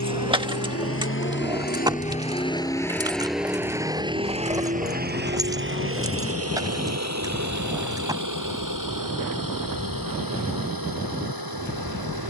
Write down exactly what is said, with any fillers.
(no speech)